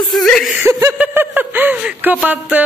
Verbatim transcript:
Size kapattım.